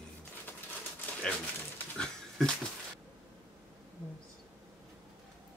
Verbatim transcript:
everything. Yes.